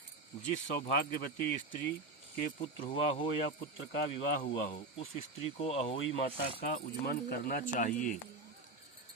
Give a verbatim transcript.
जिस सौभाग्यवती स्त्री के पुत्र हुआ हो या पुत्र का विवाह हुआ हो, उस स्त्री को अहोई माता का उज्मन करना चाहिए।